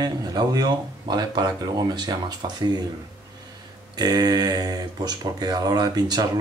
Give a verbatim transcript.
el audio, ¿vale? Para que luego me sea más fácil, eh, pues porque a la hora de pincharlo